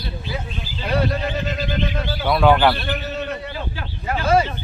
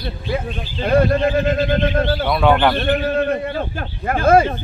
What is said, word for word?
ลองดองกัน